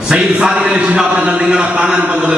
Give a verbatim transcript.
സയ്യിദ് സാദിഖ് അലി ശിഹാബ് തങ്ങൾ നിങ്ങളെ കാണാൻ വന്നത്